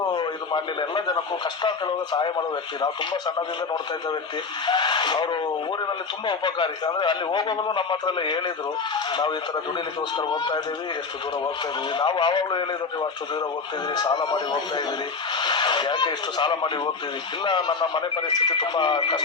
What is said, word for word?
ಇದು ಮಾಡಲಿಲ್ಲ. ಎಲ್ಲ ಜನಕ್ಕೂ ಕಷ್ಟ ಅಂತ ಹೇಳುವಾಗ ಸಹಾಯ ಮಾಡೋ ವ್ಯಕ್ತಿ. ನಾವು ತುಂಬ ಸಣ್ಣದಿಂದ ನೋಡ್ತಾ ಇದ್ದ ವ್ಯಕ್ತಿ. ಅವರು ಊರಿನಲ್ಲಿ ತುಂಬ ಉಪಕಾರಿ. ಅಂದರೆ ಅಲ್ಲಿ ಹೋಗೋವಾಗಲೂ ನಮ್ಮ ಹತ್ರ ಎಲ್ಲ ಹೇಳಿದರು, ನಾವು ಈ ಥರ ದುಡಿಲಿಕ್ಕೋಸ್ಕರ ಹೋಗ್ತಾ ಇದ್ದೀವಿ, ಎಷ್ಟು ದೂರ ಹೋಗ್ತಾ ಇದ್ದೀವಿ. ನಾವು ಆವಾಗಲೂ ಹೇಳಿದ್ರು, ನೀವು ಅಷ್ಟು ದೂರ ಹೋಗ್ತಿದ್ದೀರಿ, ಸಾಲ ಮಾಡಿ ಹೋಗ್ತಾ ಇದ್ದೀರಿ, ಯಾಕೆ ಇಷ್ಟು ಸಾಲ ಮಾಡಿ ಹೋಗ್ತೀವಿ? ಇಲ್ಲ, ನನ್ನ ಮನೆ ಪರಿಸ್ಥಿತಿ ತುಂಬ ಕಷ್ಟ